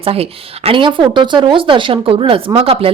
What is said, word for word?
आहे आणि या फोटोचं रोज दर्शन करूनच मग आपल्याला